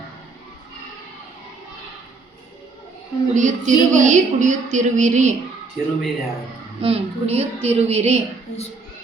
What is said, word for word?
ಕುಡಿಯುತ್ತಿರುವಿ ಕುಡಿಯುತ್ತಿರುವಿರಿ ತಿರುವಿರಿ ಹ್ಞೂ ಕುಡಿಯುತ್ತಿರುವಿರಿ